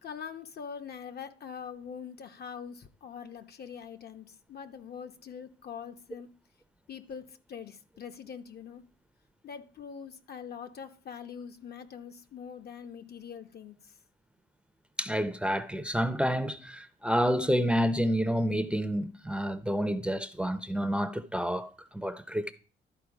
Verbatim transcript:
Kalam sir never uh, owned a house or luxury items, but the world still calls him people's pres- president, you know. That proves a lot of values matters more than material things. Exactly. Sometimes I also imagine, you know, meeting uh, Dhoni just once, you know, not to talk about the cricket,